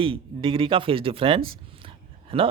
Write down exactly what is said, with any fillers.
degree का phase difference है ना,